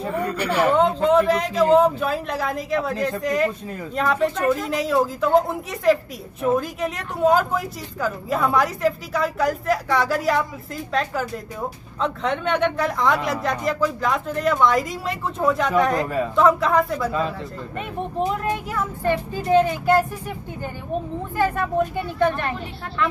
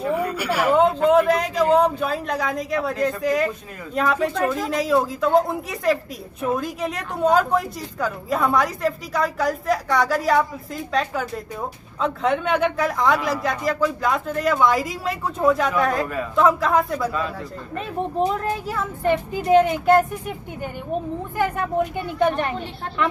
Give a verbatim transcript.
वो बोल रहे हैं कि वो जॉइंट लगाने के वजह से यहाँ पे चोरी नहीं होगी, तो वो उनकी सेफ्टी है। चोरी के लिए तुम और कोई चीज करो, ये हमारी सेफ्टी का। कल से अगर ये आप सील पैक कर देते हो और घर में अगर कल आग लग जाती है, कोई ब्लास्ट हो जाए या वायरिंग में कुछ हो जाता है, तो हम कहाँ से बंद करना चाहिए? नहीं, वो बोल रहे हैं कि हम सेफ्टी दे रहे हैं। कैसी सेफ्टी दे रहे हैं? वो मुंह से ऐसा बोल के निकल जाएंगे।